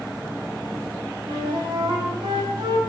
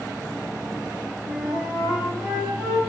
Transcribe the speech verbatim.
(no speech)